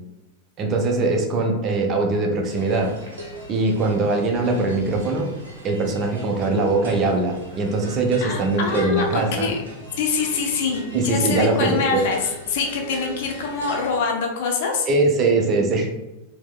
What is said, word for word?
Entonces es con eh, audio de proximidad. Y cuando alguien habla por el micrófono, el personaje como que abre la boca y habla. Y entonces ellos están dentro ah, de una casa. Okay. Sí, sí, sí, sí. Y ya sí, sé sí, ya de cuál me hablas. Sí, que tienen que ir como robando cosas. Ese, ese, ese.